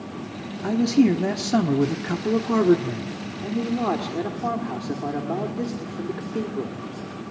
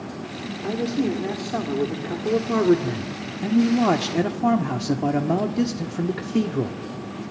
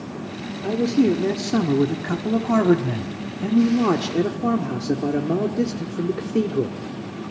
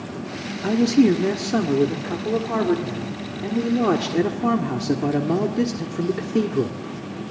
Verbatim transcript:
I was here last summer with a couple of Harvard men, and we lodged at a farmhouse about a mile distant from the cathedral.